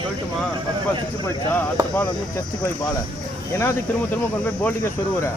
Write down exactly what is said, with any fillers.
சொல்லட்டுமா ஃபஸ்ட் பால் சிக்ஸ் போயிடுச்சா அடுத்த பால் வந்து செஸ்ட்டுக்கு போய் பாலை ஏன்னா அதுக்கு திரும்ப திரும்ப கொண்டு போய் போல்டுக்கே சொருவுற